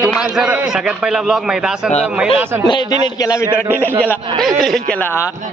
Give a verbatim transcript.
तुम्हाला जर सगळ्यात पहिला ब्लॉग माहित असेल तर माहित असेल, नाही डिलीट केला मी, डिलीट केला डिलीट केला